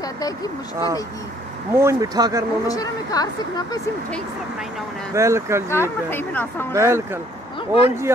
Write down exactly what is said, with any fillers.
कहता है कि मुश्किल है मोन मिठा करना ना मुझे में कार सीखना पे सिर्फ ठीक से बनाई ना होना बिल्कुल जी बिल्कुल बिल्कुल ओन जी